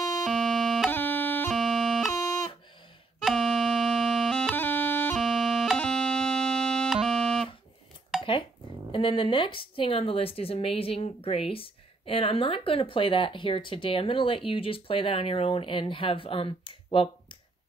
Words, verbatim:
Okay, and then the next thing on the list is Amazing Grace. And I'm not going to play that here today. I'm going to let you just play that on your own and have, um, well,